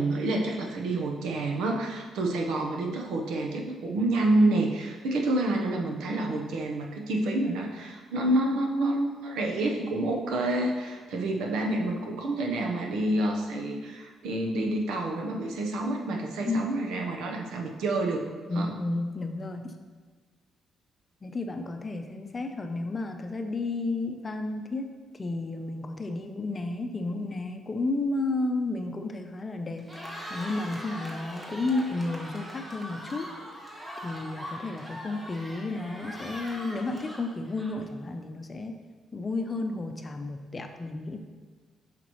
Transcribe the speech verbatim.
Mình nghĩ là chắc là phải đi Hồ Tràm á, từ Sài Gòn mà đi tới Hồ Tràm chắc nó cũng nhanh nè. Với cái thứ hai nữa là mình thấy là Hồ Tràm mà cái chi phí mà nó nó nó nó nó, nó rẻ thì cũng ok. Tại vì ba, ba mẹ mình cũng không thể nào mà đi ờ, say, đi, đi đi tàu để mà bị say sóng ấy, mà say sóng rồi ra ngoài đó làm sao mà chơi được. Ừ, Ờ. ừ, đúng rồi. Thế thì bạn có thể xem xét, hoặc nếu mà thật ra đi Phan Thiết thì mình có thể đi Mũi Né, thì Mũi Né cũng ờ, mình cũng thấy khá là đẹp, nhưng mà nói chung là nó cũng nhiều du khách hơn một chút, thì có thể là cái không khí nó sẽ, nếu bạn thích không khí vui nhộn chẳng hạn thì nó sẽ vui hơn Hồ Tràm một tẹo mình nghĩ.